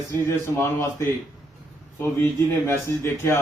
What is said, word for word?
Accessory ਦੇ ਸਮਾਨ ਵਾਸਤੇ। ਸੋ ਵੀਰ ਜੀ ਨੇ ਮੈਸੇਜ ਦੇਖਿਆ